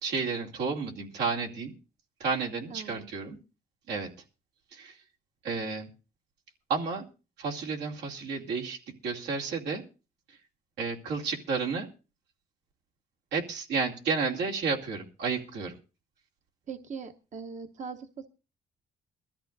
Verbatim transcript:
şeylerin tohum mu diyeyim, tane diyeyim. Tanelerini Hımm. çıkartıyorum. Evet. Ee, ama fasulyeden fasulyeye değişiklik gösterse de e, kılçıklarını hepsi yani genelde şey yapıyorum, ayıklıyorum. Peki, eee, taze fas